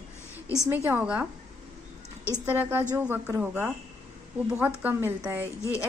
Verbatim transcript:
इसमें क्या होगा, इस तरह का जो वक्र होगा वो बहुत कम मिलता है। ये